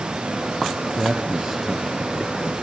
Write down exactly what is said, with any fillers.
That is true.